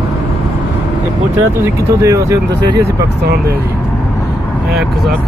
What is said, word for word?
ਇਹ ਪੁੱਛ ਰਿਹਾ ਤੁਸੀਂ ਕਿੱਥੋਂ ਦੇ ਹੋ? ਅਸੀਂ ਦਸਿਆ ਜੀ ਅਸੀਂ ਪਾਕਿਸਤਾਨ ਦੇ ਹਾਂ ਜੀ। ਇਹ ਕਜ਼ਾਕ